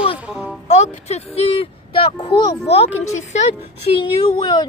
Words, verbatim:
was up to see that cool rock, and she said she knew where